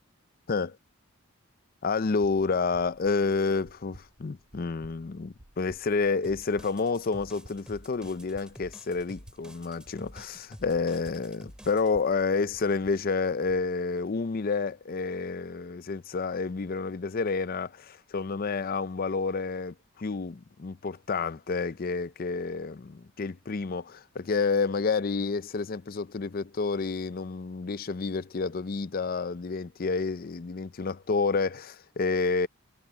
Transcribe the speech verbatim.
Eh, Allora, eh, mm, essere, essere famoso ma sotto i riflettori vuol dire anche essere ricco, immagino. Eh, però eh, essere invece eh, umile e, senza, e vivere una vita serena, secondo me ha un valore più importante che, che- che il primo, perché magari essere sempre sotto i riflettori non riesci a viverti la tua vita, diventi, eh, diventi un attore